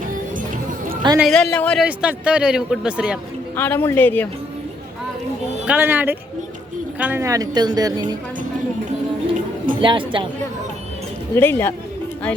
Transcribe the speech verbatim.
അങ്ങനെ ഇതെല്ലാം ഓരോ സ്ഥലത്ത് ഓരോരോ കുടുംബശ്രീയാ. ആടെ മുള്ളേരിയോ കളനാട് കളനാട് ഇട്ടെന്ന് തീർന്നിനി ലാസ്റ്റാ ഇവിടെ ഇല്ല.